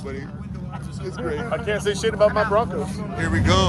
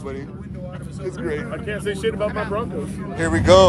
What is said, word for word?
It's great. I can't say shit about my Broncos. Here we go.